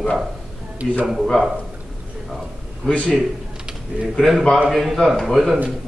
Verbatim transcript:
이 정부가 어, 그것이 그랜드 바비언이든 뭐든